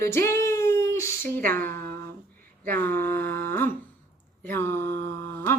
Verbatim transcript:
તો જય શ્રી રામ રામ રામ.